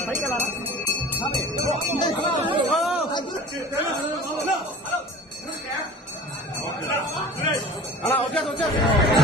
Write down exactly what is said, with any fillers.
Baik lah. Sampai. Oh. Halo. Halo, okey, okey.